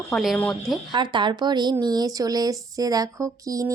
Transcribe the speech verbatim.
ফলের মধ্যে। আর তারপরে নিয়ে চলে এসছে দেখো কি